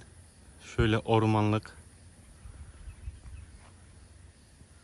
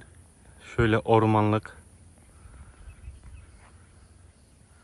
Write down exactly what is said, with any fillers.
Şöyle ormanlık.